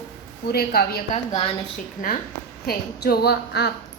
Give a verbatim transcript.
पूरे काव्य का गान सीखना है। जो वह आप